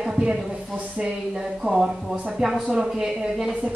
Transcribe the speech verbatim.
capire dove fosse il corpo, sappiamo solo che eh, viene sepolto